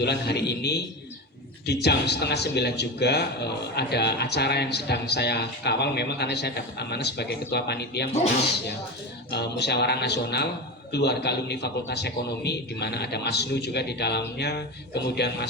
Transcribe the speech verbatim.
Kebetulan hari ini di jam setengah sembilan juga uh, ada acara yang sedang saya kawal, memang karena saya dapat amanah sebagai ketua panitia Munas ya, uh, Musyawarah Nasional Keluarga Alumni Fakultas Ekonomi, di mana ada Mas Nu juga di dalamnya, kemudian Mas